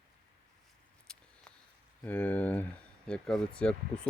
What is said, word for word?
Е, як кажуть, як кусок